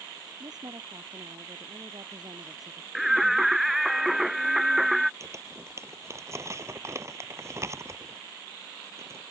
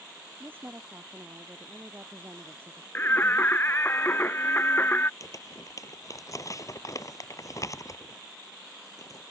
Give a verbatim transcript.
Miss Meadowcroft and I were the only representatives of the...